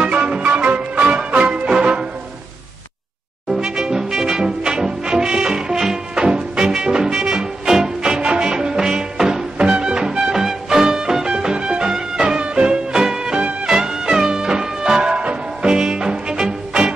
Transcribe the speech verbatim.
(no speech)